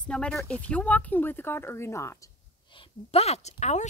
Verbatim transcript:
No matter if you're walking with God or you're not. But our